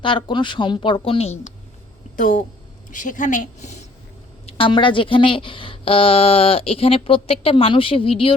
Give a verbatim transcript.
তার কোনো সম্পর্ক নেই। তো সেখানে আমরা যেখানে এখানে প্রত্যেকটা মানুষই ভিডিও